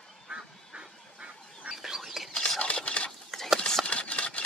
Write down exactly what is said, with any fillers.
Maybe we can just open them up, take a spin.